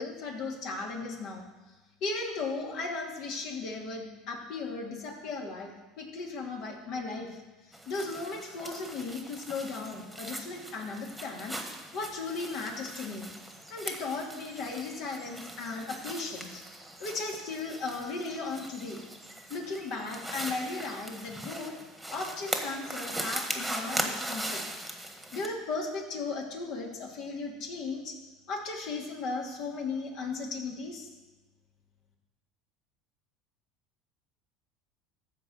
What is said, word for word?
for those challenges now. Even though I once wished they would appear, disappear like quickly from my life, those moments forced me to slow down, reflect and understand what truly matters to me. And they taught me resilience and patience, which I still uh, rely on today. Looking back, and I realized that growth often comes wrapped in our discomfort. Your perspective towards a failure change after facing uh, so many uncertainties.